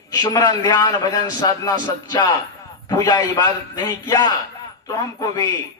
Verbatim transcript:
सिमरन ध्यान भजन साधना सच्चा पूजा इबादत नहीं किया तो हमको भी